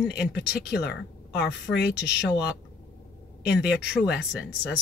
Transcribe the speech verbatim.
in particular are afraid to show up in their true essence as